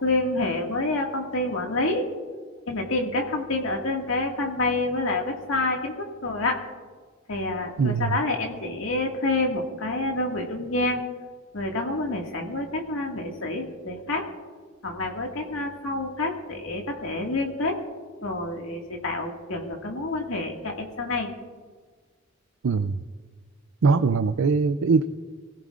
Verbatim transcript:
liên hệ với công ty quản lý. Em đã tìm các thông tin ở trên cái fanpage với lại website chính thức rồi á, thì rồi ừ. sau đó thì em sẽ thuê một cái đơn vị trung gian người gắn với nghệ sản với các nghệ sĩ để khác hoặc là với các show khác để có thể liên kết rồi sẽ tạo dựng được cái mối quan hệ cho em sau này. Ừ. Đó cũng là một cái, cái ý